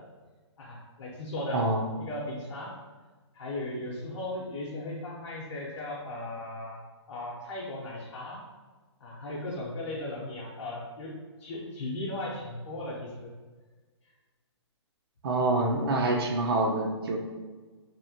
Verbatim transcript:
啊，来制作的一哦个冰茶，还有有时候有一些会贩卖一些叫呃呃泰国奶茶啊，还有各种各类的冷饮啊，呃，有举举例的话挺多的，其实。哦，那还挺好的，就